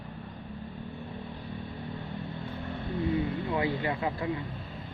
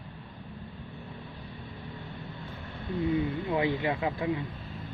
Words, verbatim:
อืมออยอีกแล้วครับทั้งนั้น